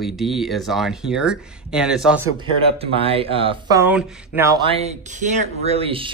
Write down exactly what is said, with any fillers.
L E D is on here, and it's also paired up to my uh, phone. Now, I can't really show